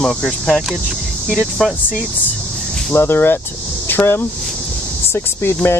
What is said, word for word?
Smokers package, heated front seats, leatherette trim, six-speed manual.